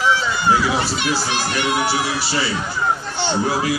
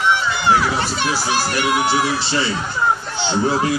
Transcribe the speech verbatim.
Making up some distance, headed into the exchange. It will be